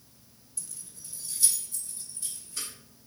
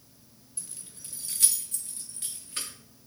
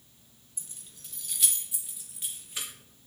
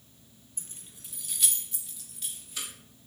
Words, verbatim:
(no speech)